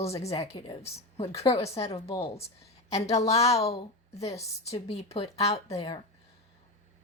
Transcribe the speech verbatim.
executives would grow a set of balls and allow this to be put out there